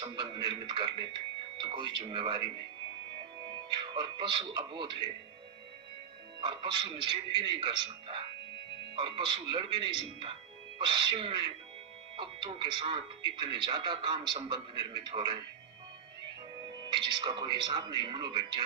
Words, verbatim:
संबंध निर्मित कर लेते तो कोई जिम्मेवारी नहीं। और पशु अबोध है और पशु निषेध भी नहीं कर सकता और पशु लड़ भी नहीं सकता। पश्चिम में कुत्तों के साथ इतने ज्यादा काम संबंध निर्मित हो रहे हैं कि जिसका कोई हिसाब नहीं। मनोविज्ञान